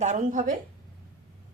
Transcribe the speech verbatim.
দারুণভাবে